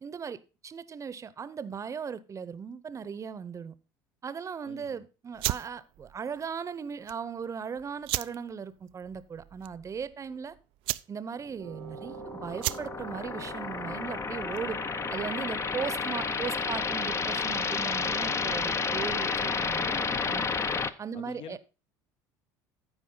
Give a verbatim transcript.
இந்த மாரி சின்ன சின்ன விஷயம். அந்த பயம் இருக்குல்ல, அது ரொம்ப நெறைய வந்துடும். அதெல்லாம் வந்து ம். அ அ அழகான நிமி அவங்க ஒரு அழகான தருணங்கள் இருக்கும் குழந்தை கூட. ஆனா அதே டைம்ல இந்த மாரி நெறைய பயப்படுத்துற மாரி விஷயம் நம்ம மைண்ட்ல அப்படியே ஓடும். அது வந்து இந்த போஸ்ட் மா போஸ்ட் பார்டம் டிப்ரஷன் அப்படிங்கிற மாரி தான் இப்போ அதுக்கு பேர் வச்சிருக்காங்க. அந்த அது மாரி என் எ